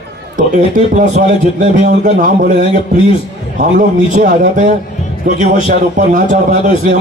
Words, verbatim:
तो अस्सी प्लस वाले जितने भी हैं उनका नाम बोले जाएंगे, प्लीज हम लोग नीचे आ जाते हैं क्योंकि वो शायद ऊपर ना चढ़ पाए, तो इसलिए